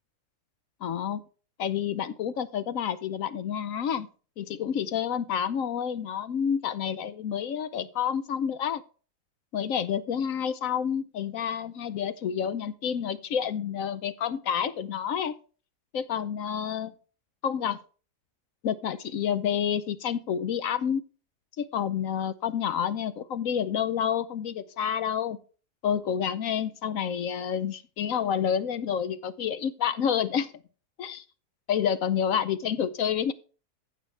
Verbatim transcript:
Ờ, tại vì bạn cũ cà phê các bà chỉ là bạn ở nhà á, thì chị cũng chỉ chơi con tám thôi. Nó dạo này lại mới đẻ con xong nữa, mới đẻ đứa thứ hai xong, thành ra hai đứa chủ yếu nhắn tin nói chuyện ờ, về con cái của nó ấy. Thế còn ờ, không gặp. Đợt nọ chị về thì tranh thủ đi ăn, chứ còn ờ, con nhỏ nên là cũng không đi được đâu lâu, không đi được xa đâu. Tôi cố gắng lên sau này, uh, tính ông mà lớn lên rồi thì có khi là ít bạn hơn. Bây giờ còn nhiều bạn thì tranh thủ chơi với nhau.